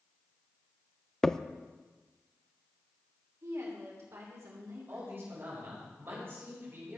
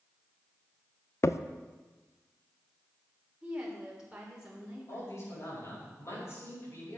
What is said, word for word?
He added by his own All these language. phenomena might seem to be